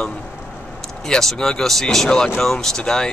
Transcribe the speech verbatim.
Um, yeah, so I'm going to go see Sherlock Holmes today.